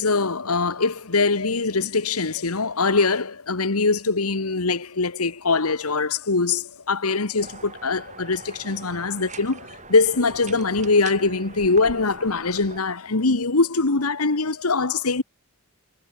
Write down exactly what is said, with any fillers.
uh, uh, if there'll be restrictions, you know, earlier uh, when we used to be in, like, let's say college or schools, our parents used to put uh, restrictions on us that, you know, this much is the money we are giving to you and you have to manage in that. And we used to do that, and we used to also say